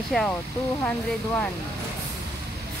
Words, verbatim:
Siya, oh, two hundred one.